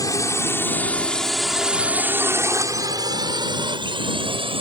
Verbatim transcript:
(no speech)